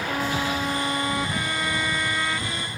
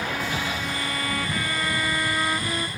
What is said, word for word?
(no speech)